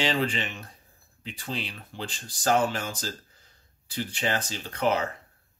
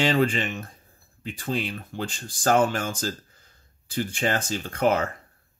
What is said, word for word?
sandwiching between, which solid mounts it to the chassis of the car.